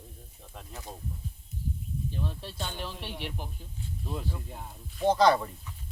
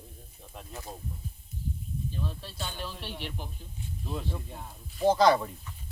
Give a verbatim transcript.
પોકાય વળી